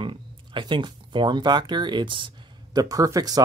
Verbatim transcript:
I think form factor, it's the perfect size.